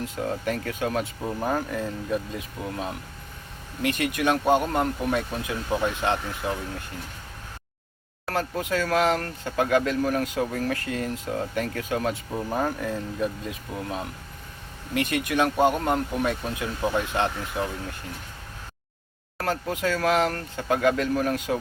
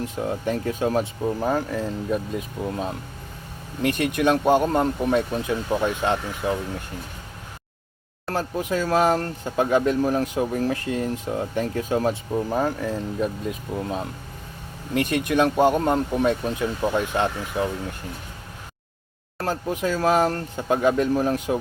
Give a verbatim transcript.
So, thank you so much po ma'am and God bless po ma'am. Message nyo lang po ako ma'am kung may concern po kayo sa ating sewing machine. Salamat po sa iyo ma'am sa pag-avail mo ng sewing machine. So, thank you so much po ma'am and God bless po ma'am. Message nyo lang po ako ma'am kung may concern po kayo sa ating sewing machine. Salamat po sa iyo ma'am sa pag-avail mo ng sewing